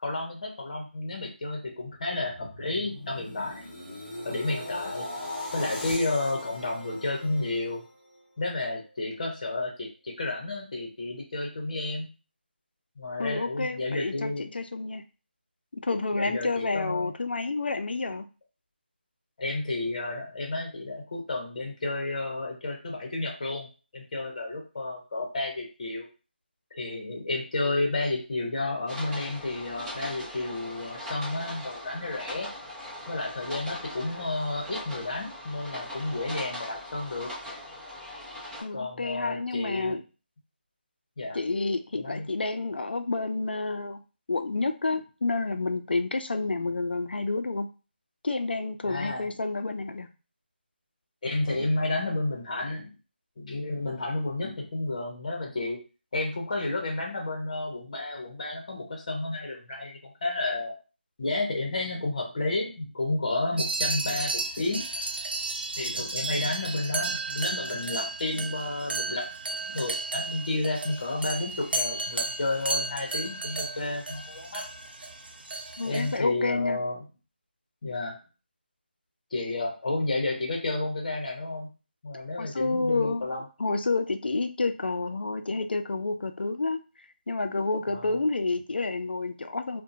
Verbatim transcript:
Cầu lông mình thấy cầu lông nếu mà chơi thì cũng khá là hợp lý trong hiện tại, thời điểm hiện tại. Với lại cái uh, cộng đồng người chơi cũng nhiều. Nếu mà chị có sợ chị chị có rảnh á, thì chị đi chơi chung với em. Ngoài Ừ, ra ok, cũng dạo giờ vậy cho chị chị chơi chung nha. Thường thường là dạo em giờ chơi chị có vào thứ mấy với lại mấy giờ? em thì uh, em á chị đã cuối tuần em chơi uh, em chơi thứ bảy chủ nhật luôn. Em chơi vào lúc uh, cỡ ba giờ chiều. Thì em chơi ba giờ chiều do ở bên em thì uh, ba giờ chiều uh, sân á rồi đánh nó rẻ, với lại thời gian đó thì cũng uh, ít người đánh nên là cũng dễ dàng mà đặt sân được. Ừ, ok Còn ha, uh, nhưng mà chị dạ chị chị hiện nói tại đi. chị đang ở bên ờ, quận nhất á, nên là mình tìm cái sân nào mà gần gần hai đứa được không? Chứ em đang thường hay thuê À sân ở bên nào được? em thì em hay đánh ở bên Bình Thạnh. Bình Thạnh ở quận nhất thì cũng gần. Nếu mà chị em cũng có nhiều lúc em đánh ở bên ờ, quận ba. Quận ba nó có một cái sân ở ngay đường ray cũng khá là, giá thì em thấy nó cũng hợp lý, cũng cỡ một trăm ba một tiếng. Thì thường em hay đánh ở bên đó. Nếu mà mình lập team ờ, một lập người đánh mình chia ra cũng cỡ ba bốn chục ngàn một lần chơi thôi, hai tiếng cũng ok, không có quá mắc. Ừ, em Em phải ok thì ờ, nha. dạ chị ờ, ủa dạ giờ chị có chơi môn thể thao nào đúng không? Mà nếu Hồi mà chị muốn đi xưa cầu lông. hồi xưa thì chỉ chơi cờ thôi, chị hay chơi cờ vua cờ tướng á. Nhưng mà cờ vua cờ tướng Ờ, thì chỉ là ngồi chỗ xong